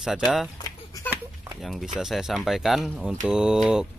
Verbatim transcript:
saja yang bisa saya sampaikan untuk